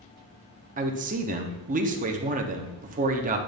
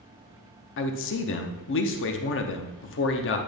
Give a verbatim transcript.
I would see them, leastways one of them, before he died.